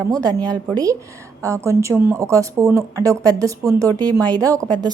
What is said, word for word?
ధనియాల పొడి కొంచెం ఒక స్పూన్ అంటే ఒక పెద్ద స్పూన్ తోటి మైదా, ఒక పెద్ద